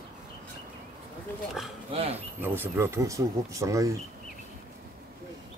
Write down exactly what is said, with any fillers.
那我是不要投诉，我不上来。